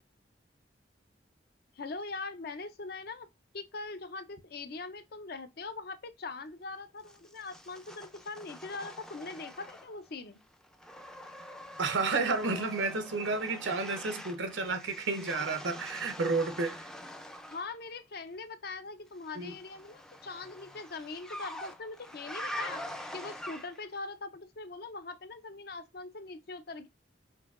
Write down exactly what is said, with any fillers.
Hello यार, मैंने सुना है ना कि कल जहाँ जिस एरिया में तुम रहते हो वहां पे चांद जा रहा था रोड में, आसमान से उतर के चांद नीचे जा रहा था। तुमने देखा क्या वो सीन? हाँ यार, मतलब मैं तो सुन रहा था कि चांद ऐसे स्कूटर चला के कहीं जा रहा था रोड पे। हाँ, मेरे फ्रेंड ने बताया था कि तुम्हारे हम्म। एरिया में ना चांद नीचे जमीन पे जा रहा था। उसने मुझे ये नहीं बताया कि वो स्कूटर पे जा रहा था, बट उसने बोला वहां पे ना जमीन आसमान से नीचे उतर गई।